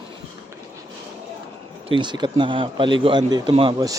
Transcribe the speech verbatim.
Ito yung sikat na paliguan dito mga boss.